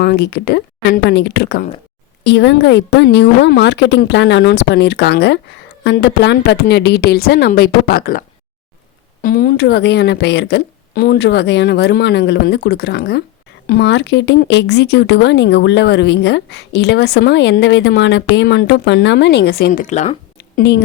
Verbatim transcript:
வாங்கிக்கிட்டு ரன் பண்ணிக்கிட்டு இருக்காங்க. இவங்க இப்போ நியூவாக மார்க்கெட்டிங் பிளான் அனௌன்ஸ் பண்ணியிருக்காங்க. அந்த பிளான் பற்றின டீட்டெயில்ஸை நம்ம இப்போ பார்க்கலாம். மூன்று வகையான பெயர்கள், மூன்று வகையான வருமானங்கள் வந்து கொடுக்குறாங்க. மார்க்கெட்டிங் எக்ஸிக்யூட்டிவாக நீங்கள் உள்ளே வருவீங்க. இலவசமாக எந்த விதமான பேமெண்ட்டும் பண்ணாமல் நீங்கள் சேர்ந்துக்கலாம். நீங்கள்